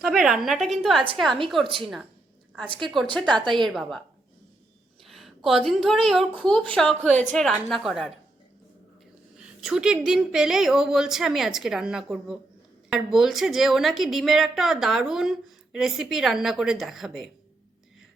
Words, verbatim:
তবে রান্নাটা কিন্তু আজকে আমি করছি না, আজকে করছে তাতাইয়ের বাবা। কদিন ধরেই ওর খুব শখ হয়েছে রান্না করার। ছুটির দিন পেলেই ও বলছে আমি আজকে রান্না করব। আর বলছে যে ও নাকি ডিমের একটা দারুণ রেসিপি রান্না করে দেখাবে।